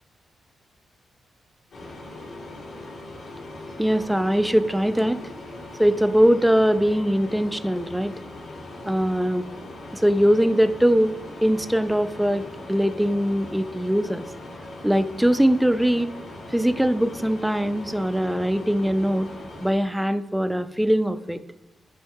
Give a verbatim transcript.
Yes, I should try that. So it's about uh, being intentional, right? Uh, so using the tool instead of uh, letting it use us. Like choosing to read physical books sometimes or uh, writing a note by hand for a feeling of it.